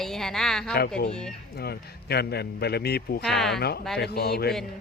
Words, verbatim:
ฮะนะเฮาก็ดีย้อนอันบารมีปู่ขาวเนาะบารมีเพิ่น